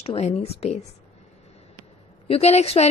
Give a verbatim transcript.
to any space. You can experiment